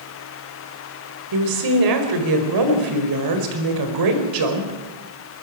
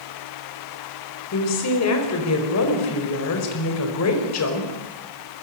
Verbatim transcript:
He was seen after he had run a few yards to make a great jump